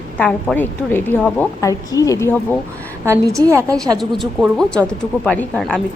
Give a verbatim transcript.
তারপরে একটু রেডি হব। আর কি রেডি হব, নিজেই একাই সাজুগুজু করব যতটুকু পারি, কারণ আমি